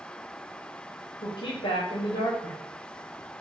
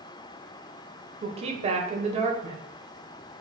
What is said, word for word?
who keep back in the darkness.